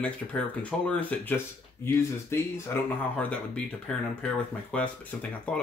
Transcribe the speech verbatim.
an extra pair of controllers that just uses these. I don't know how hard that would be to pair and unpair with my Quest, but something I thought